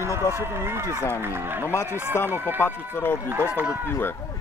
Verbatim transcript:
No dlaczego nie idzie za nim? No Maciej stanął, popatrzył co robi, dostał do piłę.